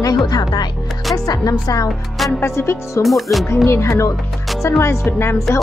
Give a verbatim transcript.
Ngày hội thảo tại khách sạn năm sao Pan Pacific số một đường Thanh Niên Hà Nội. Sunrise Việt Nam sẽ hỗ